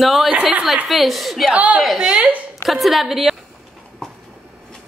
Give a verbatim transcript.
No, it tastes like fish. Yeah, oh, fish. fish. Cut to that video.